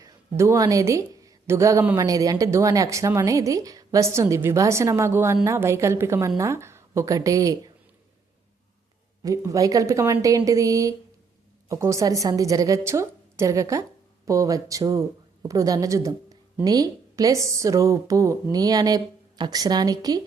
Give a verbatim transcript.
దు అనేది దుగాగమం అనేది అంటే దు అనే అక్షరం అనేది వస్తుంది. విభాషణమగు అన్న వైకల్పికం అన్న ఒకటే. వైకల్పికం అంటే ఏంటిది? ఒక్కోసారి సంధి జరగచ్చు, జరగక పోవచ్చు. ఇప్పుడు ఉదాహరణ చూద్దాం. నీ ప్లస్ రూపు, నీ అనే అక్షరానికి